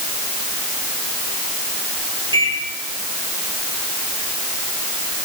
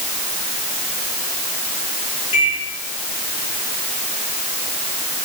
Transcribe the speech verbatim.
(no speech)